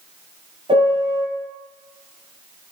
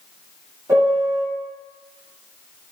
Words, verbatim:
(no speech)